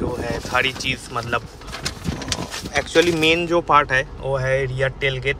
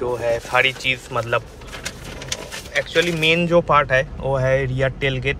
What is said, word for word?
जो है सारी चीज़ मतलब एक्चुअली मेन जो पार्ट है वो है रियर टेल गेट।